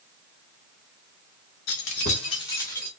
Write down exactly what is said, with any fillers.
(no speech)